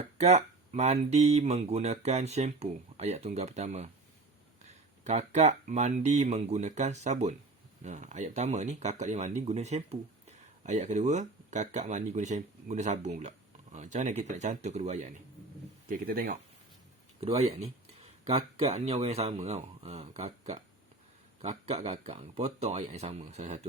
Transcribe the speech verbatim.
Kakak mandi menggunakan syampu. Ayat tunggal pertama. Kakak mandi menggunakan sabun. Nah, ayat pertama ni kakak dia mandi guna syampu. Ayat kedua, kakak mandi guna syampu, guna sabun pula. Ha, macam mana kita nak cantum kedua ayat ni? Okey, kita tengok. Kedua ayat ni, kakak ni orang yang sama tau. Ha, kakak. Kakak-kakak. Potong ayat yang sama. Salah satu